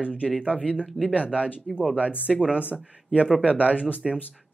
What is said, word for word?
o direito à vida, liberdade, igualdade, segurança e a propriedade nos termos